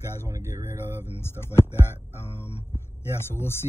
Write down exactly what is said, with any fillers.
guys want to get rid of and stuff like that. Um, yeah, so we'll see.